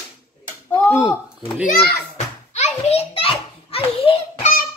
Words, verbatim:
Oh, Ooh, yes! I hit it! I hit it!